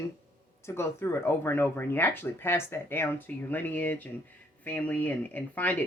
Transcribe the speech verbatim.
to go through it over and over, and you actually pass that down to your lineage and family and, and find it